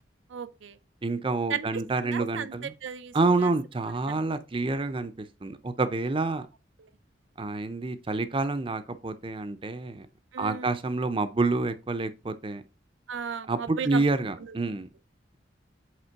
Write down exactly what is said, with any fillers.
Okay. ఇంకా ఓ గంట, కనిపిస్తుందా రెండు గంటలు సన్‌సెట్ ఈ అవునవును. సూర్యాస్తమయం అనేది చాలా కనిపిస్తుందా? క్లియర్‌గా కనిపిస్తుంది. ఒకవేళ ఓకే. ఆహ్, ఏంది చలికాలం గాకపోతే అంటే, హ్మ్. ఆకాశంలో మబ్బులు ఎక్కువ లేకపోతే, ఆ! అప్పుడు మబ్బులు క్లియర్‌గా. హ్మ్. కమ్ముకోకుండుంటే.